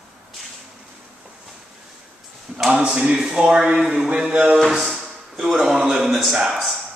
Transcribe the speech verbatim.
Obviously new flooring, new windows. Who wouldn't want to live in this house?